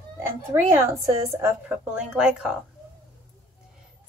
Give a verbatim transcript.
and three ounces of propylene glycol.